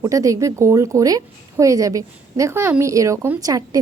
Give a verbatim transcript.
ওটা দেখবে গোল করে হয়ে যাবে। দেখো আমি এরকম চারটে